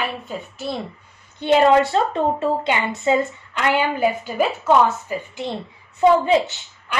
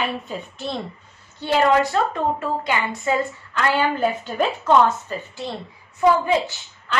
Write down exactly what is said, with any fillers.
sine fifteen. Here also two, two cancels. I am left with cos fifteen, for which